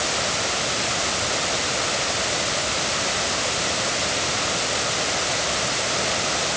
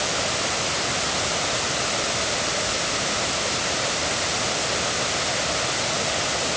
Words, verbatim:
(no speech)